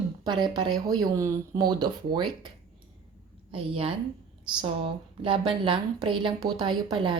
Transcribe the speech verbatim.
pare-pareho yung mode of work. Ayan. So, laban lang. Pray lang po tayo palagi.